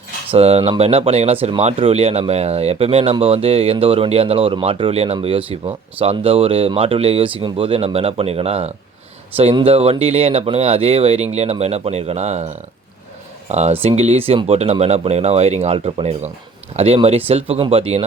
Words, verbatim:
So நம்ம என்ன பண்ணிக்கலாம், சரி மாற்று வழியாக நம்ம எப்போயுமே நம்ம வந்து எந்த ஒரு வண்டியாக இருந்தாலும் ஒரு மாற்று வழியாக நம்ம யோசிப்போம். ஸோ அந்த ஒரு மாற்று வழியாக யோசிக்கும் போது நம்ம என்ன பண்ணியிருக்கோன்னா, ஸோ இந்த வண்டியிலே என்ன பண்ணுவேன், அதே வயரிங்லேயே நம்ம என்ன பண்ணியிருக்கோன்னா சிங்கிள் ஈசிஎம் போட்டு நம்ம என்ன பண்ணியிருக்கோன்னா வயரிங் ஆல்ட்ரு பண்ணியிருக்கோம். அதே மாதிரி செல்ஃபுக்கும் பார்த்தீங்கன்னா